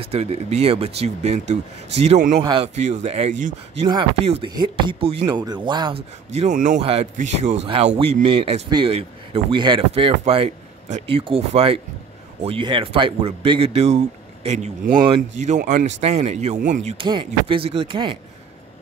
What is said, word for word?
Yeah, but you've been through, so you don't know how it feels to act. You you know how it feels to hit people. You know the wild. You don't know how it feels. How we men as feel if, if we had a fair fight, an equal fight, or you had a fight with a bigger dude and you won. You don't understand that you're a woman. You can't. You physically can't.